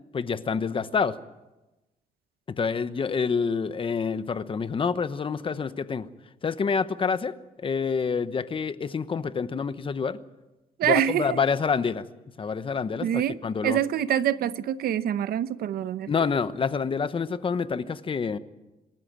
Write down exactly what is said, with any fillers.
pues ya están desgastados. Entonces yo, el, el ferretero me dijo, no, pero esos son los más cabezones que tengo. ¿Sabes qué me va a tocar hacer? Eh, ya que es incompetente, no me quiso ayudar. Voy a comprar varias arandelas. O sea, varias arandelas para que Sí, cuando esas lo... cositas de plástico que se amarran súper dolorosas. No, no, no. Las arandelas son estas cosas metálicas que,